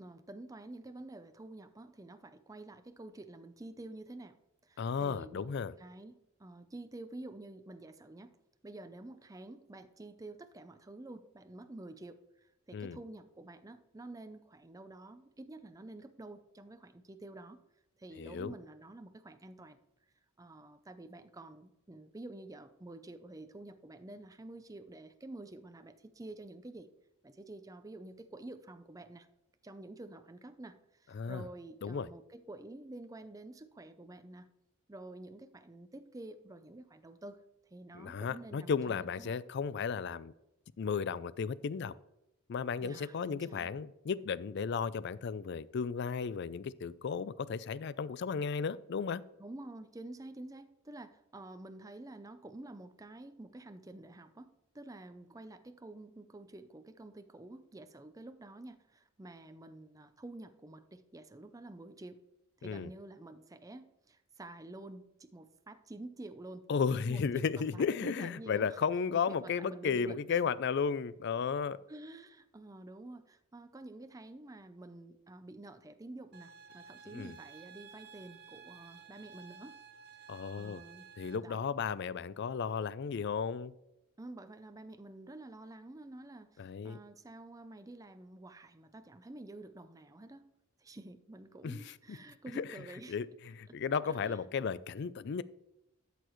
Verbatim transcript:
tính toán những cái vấn đề về thu nhập á, thì nó phải quay lại cái câu chuyện là mình chi tiêu như thế nào. Ờ, Thì đúng ha. cái, ờ, chi tiêu ví dụ như mình giả sử nhá, bây giờ nếu một tháng bạn chi tiêu tất cả mọi thứ luôn, bạn mất mười triệu thì cái thu Ừm, nhập của bạn á, nó nên khoảng đâu đó, ít nhất là nó nên gấp đôi trong cái khoản chi tiêu đó. Thì đối với hiểu. mình là nó là một cái khoản an toàn. Ờ, tại vì bạn còn ừm, ví dụ như giờ mười triệu thì thu nhập của bạn nên là hai mươi triệu để cái mười triệu còn lại bạn sẽ chia cho những cái gì? Bạn sẽ chia cho ví dụ như cái quỹ dự phòng của bạn nè, trong những trường hợp khẩn cấp nè, À, rồi, đúng ờ, rồi. một cái quỹ liên quan đến sức khỏe của bạn nè, rồi những cái khoản tiết kiệm, rồi những cái khoản đầu tư thì nó Đó, cũng nên nói nằm chung là trong bạn cái sẽ không phải là làm ch mười đồng là tiêu hết chín đồng, mà bạn vẫn sẽ yeah, có những chính cái xác. khoản nhất định để lo cho bản thân về tương lai, về những cái sự cố mà có thể xảy ra trong cuộc sống hàng ngày nữa, đúng hông bạn? Đúng rồi, chính xác, chính xác. Tức là, ờ, mình thấy là nó cũng là một cái một cái hành trình để học á. Tức là quay lại cái câu câu chuyện của cái công ty cũ á, giả sử cái lúc đó nha, mà mình, ờ, thu nhập của mình đi, giả sử lúc đó là mười triệu thì gần Ừm. như là mình sẽ xài luôn ch một phát chín triệu luôn, Ôi, chín một triệu cộng lại chính là vậy nhiêu? là không chín có triệu một còn cái lại bất mình đi du kỳ một lịch. cái kế hoạch nào luôn, đó. Ờ, đúng rồi. Ờ, có những cái tháng mà mình, ờ, bị nợ thẻ tín dụng nè, và thậm chí mình Ừm. phải, à, đi vay tiền của ờ, ba mẹ mình nữa. Ờ, Ồ, thì lúc đó đó. ba mẹ bạn có lo lắng gì hông? Ờ, bởi vậy là ba mẹ mình rất là lo lắng, nó nói là Đấy. "Ờ, sao, a, mày đi làm hoài mà tao chẳng thấy mày dư được đồng nào hết á." Thì mình cũng cũng cười. Vậy thì cái đó có phải là một cái lời cảnh tỉnh nh